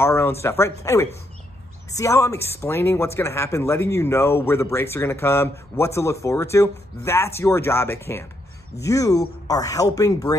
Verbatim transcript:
our own stuff, right? Anyway, see how I'm explaining what's gonna happen, letting you know where the breaks are gonna come, what to look forward to? That's your job at camp. You are helping bring